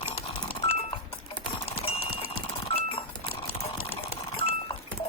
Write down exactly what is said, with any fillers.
(no speech)